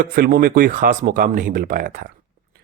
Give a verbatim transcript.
फिल्मों में कोई खास मुकाम नहीं मिल पाया था।